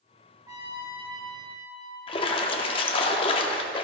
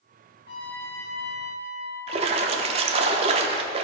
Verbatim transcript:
(no speech)